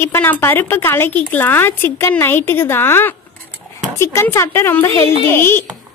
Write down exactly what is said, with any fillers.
இப்போ நான் பருப்பு கலக்கிக்கலாம். சிக்கன் நைட்டுக்கு தான். சிக்கன் சாப்பிட்டா ரொம்ப ஹெல்தி.